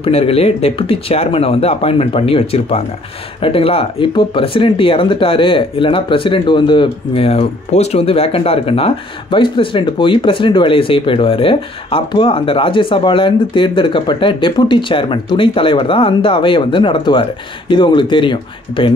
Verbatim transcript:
உறுப்பினர்களே டெப்யூட்டி சேர்மனை வந்து அப்பாயின்மெண்ட் பண்ணி வச்சுருப்பாங்க. ரைட்டுங்களா? இப்போ பிரசிடென்ட் இறந்துட்டாரு, இல்லைனா பிரசிடென்ட் வந்து போஸ்ட் வந்து வேக்கண்டாக இருக்குன்னா வைஸ் பிரசிடென்ட் போய் பிரசிடென்ட் வேலையை செய்ய போயிடுவார். அப்போ அந்த ராஜ்யசபாலேருந்து தேர்ந்தெடுக்கப்பட்ட டெப்யூட்டி சேர்மன் துணைத் தலைவர் தான் அந்த அவையை வந்து நடத்துவார். இது உங்களுக்கு தெரியும். இப்போ